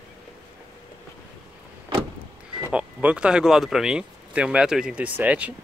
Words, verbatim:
Ó, o banco tá regulado pra mim, tem um metro e oitenta e sete.